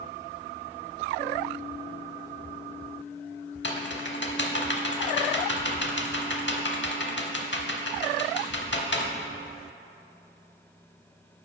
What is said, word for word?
(no speech)